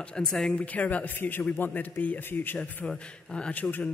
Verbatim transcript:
and saying we care about the future, we want there to be a future for uh, our children